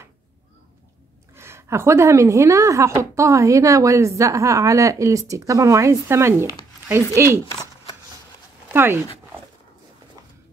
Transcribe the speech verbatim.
هاخدها من هنا هحطها هنا والزقها على الستيك. طبعا هو عايز تمانية، عايز تمانية. طيب